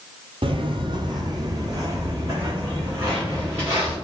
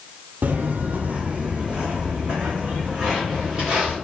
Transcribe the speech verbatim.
(no speech)